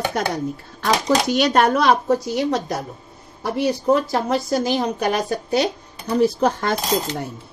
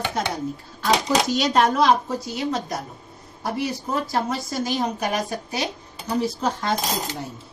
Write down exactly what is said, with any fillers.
का डालने का, आपको चाहिए डालो, आपको चाहिए मत डालो। अभी इसको चम्मच से नहीं हम कला सकते, हम इसको हाथ से चलाएंगे।